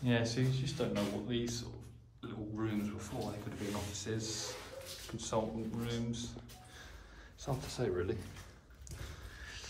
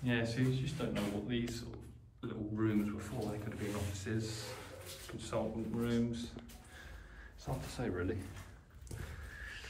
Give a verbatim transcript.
Yeah, so you just don't know what these sort of little rooms were for. They could have been offices, consultant rooms. It's hard to say really.